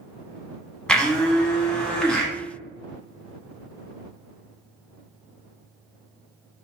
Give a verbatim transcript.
(no speech)